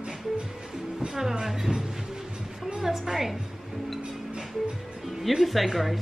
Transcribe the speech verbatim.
Hold on. Come on, let's pray. You can say grace.